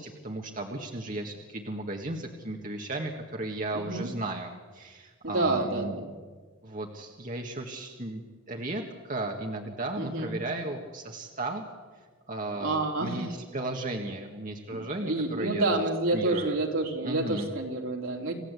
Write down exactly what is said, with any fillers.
потому что обычно же я все-таки иду в магазин за какими-то вещами, которые я уже Мгм. знаю. Да, да, да. Ам, вот я еще очень редко, иногда, но Мгм. проверяю состав. А, у А, меня есть приложение, у меня есть приложение, и которое ну я да, мы я тоже сканирую. я тоже я тоже Мгм. сканирую, да. Ну